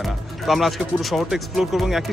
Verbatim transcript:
না। তো আমরা আজকে পুরো শহরটা এক্সপ্লোর করবো। একই